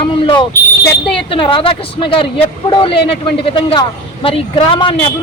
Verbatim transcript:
గ్రామంలో పెద్ద ఎత్తున రాధాకృష్ణ గారు ఎప్పుడూ లేనటువంటి విధంగా మరి గ్రామాన్ని